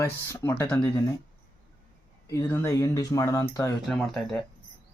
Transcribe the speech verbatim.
Guys ಮೊಟ್ಟೆ ತಂದಿದ್ದೀನಿ. ಇದರಿಂದ ಏನು ಡಿಶ್ ಮಾಡೋಣ ಅಂತ ಯೋಚನೆ ಮಾಡ್ತಾಯಿದ್ದೆ.